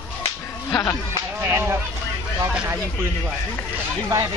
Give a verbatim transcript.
แทนครับเราไปหายิงปืนดีกว่ายิงไป